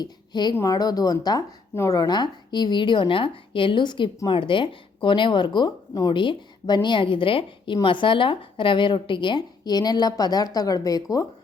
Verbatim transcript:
ಹೇಗೆ ಮಾಡೋದು ಅಂತ ನೋಡೋಣ. ಈ ವಿಡಿಯೋನ ಎಲ್ಲೂ ಸ್ಕಿಪ್ ಮಾಡದೆ ಕೊನೆವರೆಗೂ ನೋಡಿ. ಬನ್ನಿ, ಆಗಿದ್ರೆ ಈ ಮಸಾಲ ರವೆ ರೊಟ್ಟಿಗೆ ಏನೆಲ್ಲ ಪದಾರ್ಥಗಳು ಬೇಕು